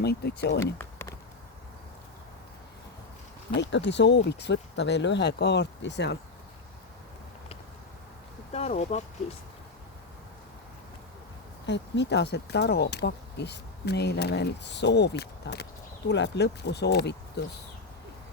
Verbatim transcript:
oma intuitsiooni. Ma ikkagi sooviks võtta veel ühe kaarti sealt taropakist. Et mida see taropakist meile veel soovitab? Tuleb lõpusoovitus.